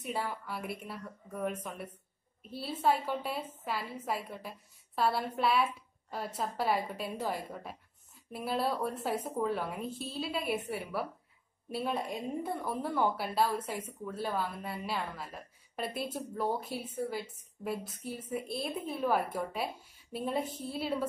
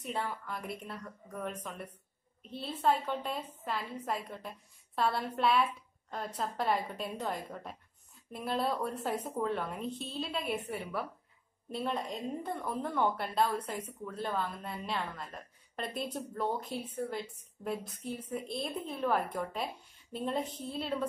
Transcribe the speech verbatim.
ഇടാൻ ആഗ്രഹിക്കുന്ന ഗേൾസ് ഉണ്ട്. ഹീൽസ് ആയിക്കോട്ടെ, സാൻഡിൽസ് ആയിക്കോട്ടെ, സാധാരണ ഫ്ലാറ്റ് ചപ്പൽ ആയിക്കോട്ടെ, എന്തോ ആയിക്കോട്ടെ, നിങ്ങൾ ഒരു സൈസ് കൂടുതൽ വാങ്ങും. ഈ ഹീലിന്റെ കേസ് വരുമ്പം നിങ്ങൾ എന്ത് ഒന്നും നോക്കണ്ട, ഒരു സൈസ് കൂടുതൽ വാങ്ങുന്നത് തന്നെയാണ് നല്ലത്. പ്രത്യേകിച്ച് block heels, wedge wedge heels, ഏത് ഹീലും ആയിക്കോട്ടെ, നിങ്ങൾ ഹീൽ ഇടുമ്പോൾ